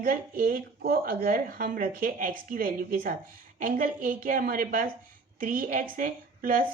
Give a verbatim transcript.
angle A को अगर हम रखें एक्स की वैल्यू के साथ, एंगल ए क्या है हमारे पास थ्री एक्स है प्लस